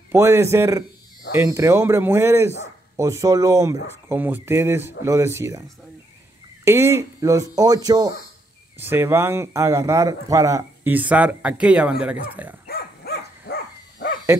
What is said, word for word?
Puede ser entre hombres, mujeres o solo hombres, como ustedes lo decidan. Y los ocho se van a agarrar para izar aquella bandera que está allá.